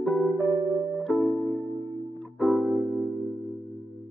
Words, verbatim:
(no speech)